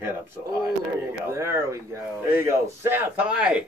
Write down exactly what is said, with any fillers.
Head up so high. Oh, there you go. There we go. There you go. Seth, hi.